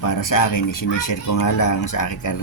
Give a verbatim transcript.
para sa akin, isinishare ko nga lang sa aking